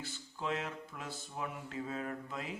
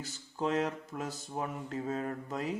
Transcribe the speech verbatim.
square plus one divided by